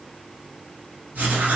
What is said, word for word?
(no speech)